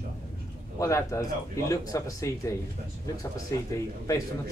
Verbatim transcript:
What that does, he looks up a C D, looks up a C D based on the